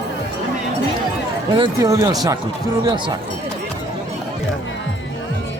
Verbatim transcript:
Ti rovi al sacco, ti rovi al sacco.